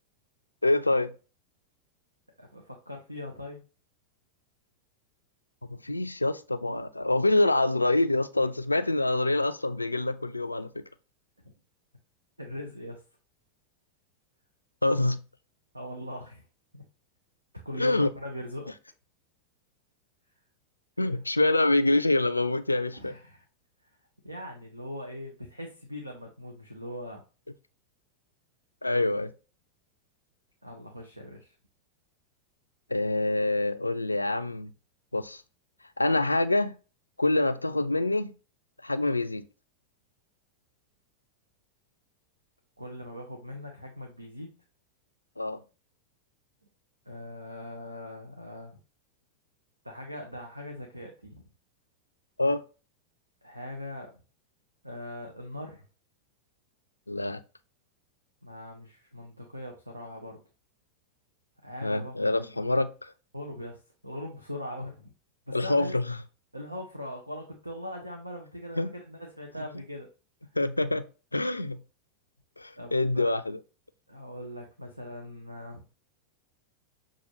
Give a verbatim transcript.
ايه طيب؟ فكر فيها طيب. هو مفيش يا اسطى، هو هو مفيش غير عزرائيل يا اسطى. انت سمعت ان عزرائيل اصلا بيجي لنا كل يوم على فكره؟ الرزق يا اسطى. اه والله. انت كل يوم ربنا بيرزقك. اشمعنى ما بيجيليش غير لما اموت يعني؟ مش فاهم. يعني اللي هو ايه، بتحس بيه لما تموت، مش اللي هو. ايوه ايوه. الله، خش يا باشا. آه قول لي يا عم. بص، انا حاجه كل ما بتاخد مني حجمي بيزيد. كل ما باخد منك حجمك بيزيد. اه. آه آه ده حاجة ده حاجة ذكاء دي. اه. حاجة. آه النار. لا. ما مش منطقية بصراحة برضه. حاجة ها باخد غلط منك. حمارك. قرب يس، قرب بسرعة أوي. بس أنا الحفرة. يس. الحفرة، وأنا كنت والله دي عمال بفتكر، أنا فاكر إن أنا سمعتها قبل كده. طب ادي آه، واحدة. أقول لك مثلا. آه،